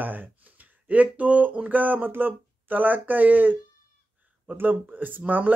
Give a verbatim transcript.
है। एक तो उनका मतलब तलाक का ये मतलब इस मामला